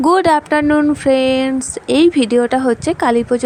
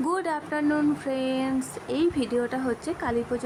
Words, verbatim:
good afternoon friends, এই ভিডিওটা হচ্ছে কালী পুজো